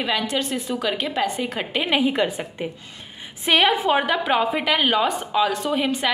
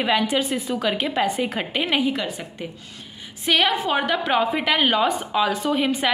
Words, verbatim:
Debentures issue करके पैसे इकट्ठे नहीं कर सकते। Share for the profit and loss also himself